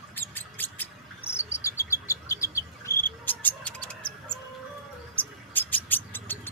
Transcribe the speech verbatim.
(no speech)